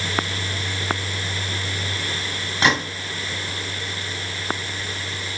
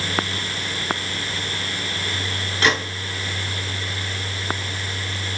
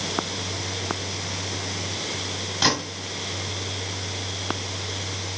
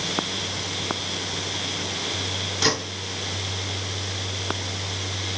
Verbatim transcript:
(no speech)